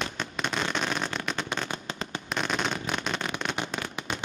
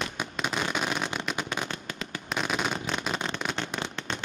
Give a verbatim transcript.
(no speech)